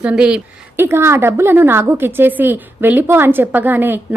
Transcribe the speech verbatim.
ఇక ఆ డబ్బులను నాగుకిచ్చేసి వెళ్ళిపో అని చెప్పగానే